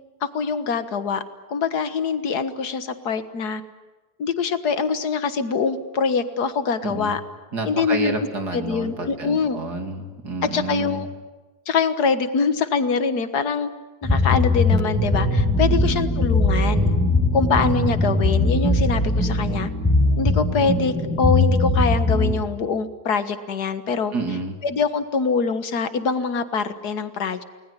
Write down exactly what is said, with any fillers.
ako yung gagawa. Kumbaga hinindian ko siya sa part na hindi ko siya pwe ang gusto niya kasi buong proyekto ako gagawa. Mm, Hindi naman napakahirap kasi naman puwede nun yun 'pag mm. ganoon, At saka yung mm. tsaka yung credit nun sa kanya rin, eh, parang nakakaano din naman 'di ba? Puwede ko siyang tulungan kung paano niya gawin, yun yung sinabi ko sa kanya. Hindi ko puwede o hindi ko kayang gawin yung buong project na 'yan pero Mm. puwede akong tumulong sa ibang mga parte ng project.